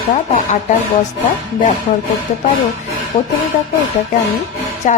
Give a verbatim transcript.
বা আটার বস্তা ব্যবহার করতে পারো। প্রথমে দেখো এটাকে আমি চার